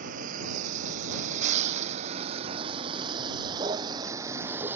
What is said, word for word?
(no speech)